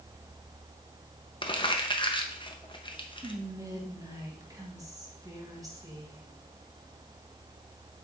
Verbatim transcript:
Midnight Conspiracy.